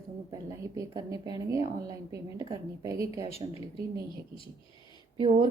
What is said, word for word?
ਤੁਹਾਨੂੰ ਪਹਿਲਾਂ ਹੀ ਪੇ ਕਰਨੇ ਪੈਣਗੇ, ਆਨਲਾਈਨ ਪੇਮੈਂਟ ਕਰਨੀ ਪੈਗੀ, ਕੈਸ਼ ਔਨ ਡਿਲੀਵਰੀ ਨਹੀਂ ਹੈਗੀ ਜੀ। ਪਿਓਰ